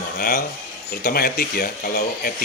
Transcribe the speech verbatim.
moral, terutama etik ya. Kalau etik